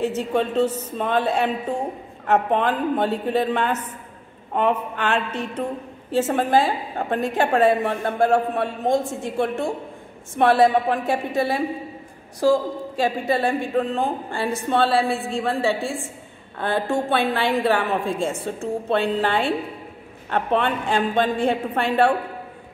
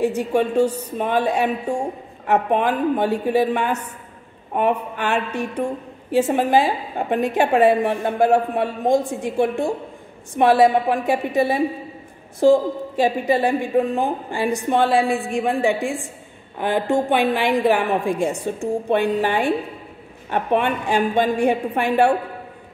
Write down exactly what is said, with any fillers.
is equal to small m two upon molecular mass of R T to. ये समझ में आया? अपन ने क्या पढ़ा है? Number of moles is equal to small M upon capital M. So capital M we don't know and small M is given, that is two point nine gram of a gas. So two point nine upon m one we have to find out.